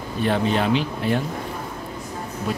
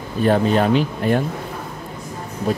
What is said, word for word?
Yummy yummy. Ayan.